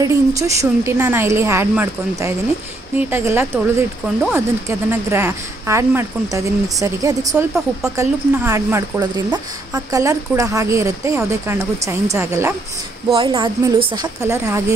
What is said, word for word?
ಎರಡು ಇಂಚು ಶುಂಠಿನ ನಾನು ಇಲ್ಲಿ ಆ್ಯಡ್ ಮಾಡ್ಕೊತಾ ಇದ್ದೀನಿ. ನೀಟಾಗೆಲ್ಲ ತೊಳೆದಿಟ್ಕೊಂಡು ಅದಕ್ಕೆ ಅದನ್ನು ಗ್ರಾ ಆ್ಯಡ್ ಮಾಡ್ಕೊತಾ ಇದ್ದೀನಿ ಮಿಕ್ಸರಿಗೆ. ಅದಕ್ಕೆ ಸ್ವಲ್ಪ ಉಪ್ಪ ಕಲ್ಲುಪ್ಪನ್ನ ಆ್ಯಡ್ ಮಾಡ್ಕೊಳ್ಳೋದ್ರಿಂದ ಆ ಕಲರ್ ಕೂಡ ಹಾಗೆ ಇರುತ್ತೆ, ಯಾವುದೇ ಕಾರಣಕ್ಕೂ ಚೇಂಜ್ ಆಗಲ್ಲ. ಬಾಯ್ಲ್ ಆದಮೇಲೂ ಸಹ ಕಲರ್ ಹಾಗೆ